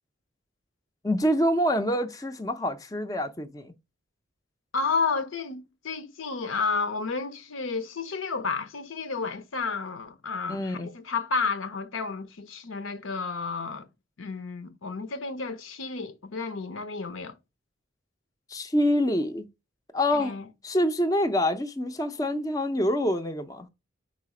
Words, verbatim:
你这周末有没有吃什么好吃的呀？最近？哦，最最近啊，我们是星期六吧，星期六的晚上啊，孩嗯，子他爸然后带我们去吃的那个，嗯，我们这边叫七里，我不知道你那边有没有？七里，哦，哎，是不是那个啊？就什么像酸汤牛肉那个吗？